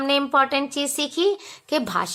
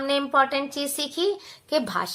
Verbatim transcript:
हमने इम्पोर्टेंट चीज सीखी कि भाषा